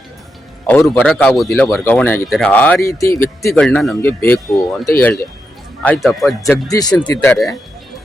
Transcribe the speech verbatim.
ಅವರು ಬರೋಕ್ಕಾಗೋದಿಲ್ಲ, ವರ್ಗಾವಣೆ ಆಗಿದ್ದಾರೆ, ಆ ರೀತಿ ವ್ಯಕ್ತಿಗಳನ್ನ ನಮಗೆ ಬೇಕು ಅಂತ ಹೇಳಿದೆ. ಆಯ್ತಪ್ಪ, ಜಗದೀಶ್ ಅಂತಿದ್ದಾರೆ,